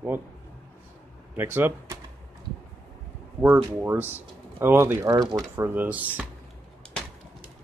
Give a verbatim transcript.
Well, next up, Word Wars. I love the artwork for this.